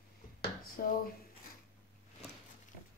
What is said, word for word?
So